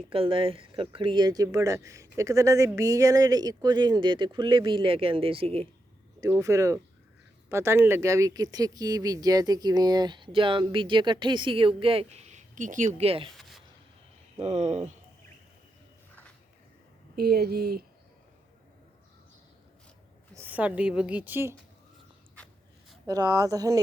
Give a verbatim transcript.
ਨਿਕਲਦਾ ਹੈ, ਖੱਖੜੀ ਹੈ, ਚਿੱਬੜ ਹੈ, ਇੱਕ ਤਰ੍ਹਾਂ ਦੇ ਬੀਜ ਹੈ ਨਾ ਜਿਹੜੇ ਇੱਕੋ ਜਿਹੇ ਹੁੰਦੇ ਤੇ ਖੁੱਲ੍ਹੇ ਬੀਜ ਲੈ ਕੇ ਆਉਂਦੇ ਸੀਗੇ ਅਤੇ ਉਹ ਫਿਰ ਪਤਾ ਨਹੀਂ ਲੱਗਿਆ ਵੀ ਕਿੱਥੇ ਕੀ ਬੀਜਿਆ ਅਤੇ ਕਿਵੇਂ ਹੈ, ਜਾਂ ਬੀਜੇ ਇਕੱਠੇ ਹੀ ਸੀਗੇ ਉੱਗਿਆ ਕੀ ਕੀ ਉੱਗਿਆ। ਹਾਂ ਇਹ ਹੈ ਜੀ ਸਾਡੀ ਬਗੀਚੀ। ਰਾਤ ਹਨੇਰੀ